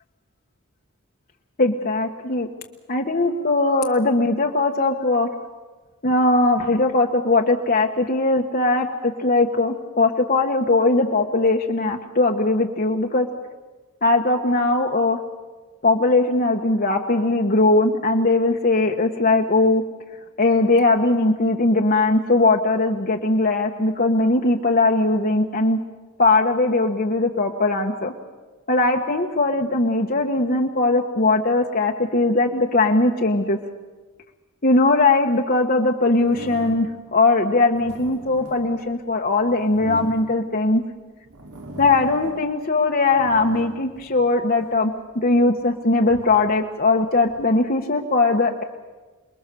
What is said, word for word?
Exactly. I think uh, the major cause of uh, uh, major cause of water scarcity is that it's like uh, first of all you told the population. I have to agree with you because as of now, uh, population has been rapidly grown, and they will say it's like oh, eh, they have been increasing demand, so water is getting less because many people are using, and far away they would give you the proper answer. But I think for it, the major reason for the water scarcity is like the climate changes. You know, right? Because of the pollution, or they are making so pollutions for all the environmental things. Like, I don't think so. They are uh, making sure that um, to use sustainable products or which are beneficial for the